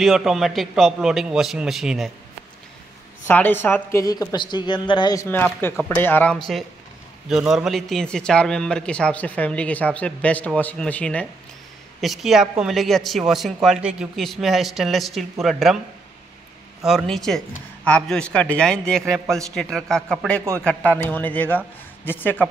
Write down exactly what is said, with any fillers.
Automatic top loading washing machine है। साढ़े सात के जी कैपेसिटी के अंदर है। इसमें आपके कपड़े आराम से, जो नॉर्मली तीन से चार मेंबर के हिसाब से, फैमिली के हिसाब से बेस्ट वॉशिंग मशीन है। इसकी आपको मिलेगी अच्छी वॉशिंग क्वालिटी, क्योंकि इसमें है स्टेनलेस स्टील पूरा ड्रम, और नीचे आप जो इसका डिज़ाइन देख रहे हैं पल्स स्टेटर का, कपड़े को इकट्ठा नहीं होने देगा, जिससे